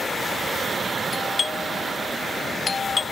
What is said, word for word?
(no speech)